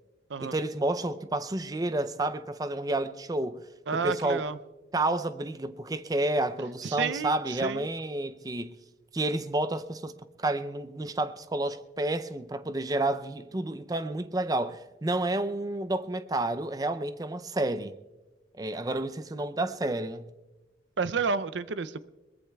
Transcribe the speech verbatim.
Uhum. Então eles mostram, tipo, a sujeira, sabe? Pra fazer um reality show. Que ah, o pessoal que causa briga porque quer a produção, sim, sabe? Sim. Realmente... Que eles botam as pessoas para ficarem num estado psicológico péssimo para poder gerar vi- tudo. Então é muito legal. Não é um documentário, realmente é uma série. É, agora eu não sei se o nome da série. Parece legal, eu tenho interesse.